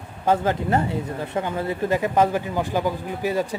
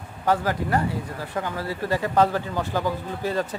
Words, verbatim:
পাঁচ বাটির না, এই যে দর্শক আমরা যদি একটু দেখে পাঁচ বাটির মশলা বক্সগুলো পেয়ে যাচ্ছেন